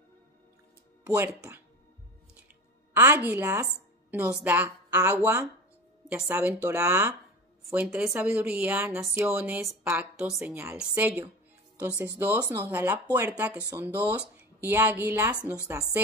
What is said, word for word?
Puerta. Águilas nos da agua, ya saben, Torá, fuente de sabiduría, naciones, pacto, señal, sello. Entonces dos nos da la puerta, que son dos, y águilas nos da sello.